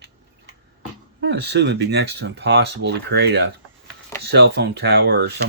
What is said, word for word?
I assume it'd be next to impossible to create a cell phone tower or some